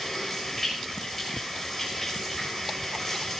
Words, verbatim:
(no speech)